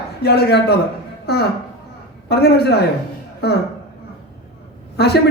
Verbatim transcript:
ഇയാള് കേട്ടത്. ആ പറഞ്ഞ മനസ്സിലായോ? ആ ആശയം